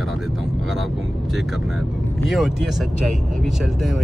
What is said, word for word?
करा देता हूँ अगर आपको चेक करना है। ये होती है सच्चाई। अभी चलते हैं।